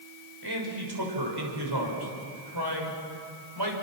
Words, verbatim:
And he took her in his arms, crying, "My